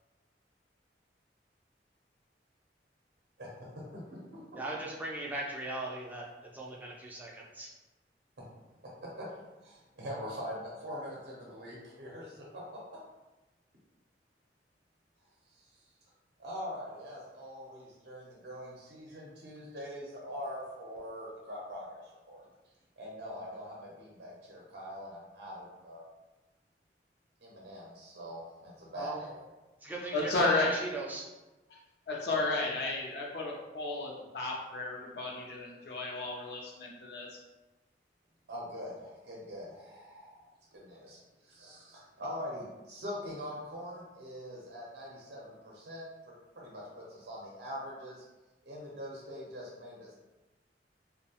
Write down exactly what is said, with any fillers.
Yeah, I'm just bringing you back to reality that it's only been a few seconds. Yeah, we're five, four minutes into the week here, so. All right, as always during the growing season, Tuesdays are for the crop progress report. And no, I don't have my beanbag chair, Kyle, and I'm out of uh, M and M's, so that's a bad oh, day. It's a good thing you're all right. Cheetos. That's all right. I, I put a poll at the top for everybody to enjoy while we're listening to this. Oh, good, good, good. That's good news. Alrighty, silking on corn is at ninety-seven percent, pretty much puts us on the averages. In the dough stage, estimated as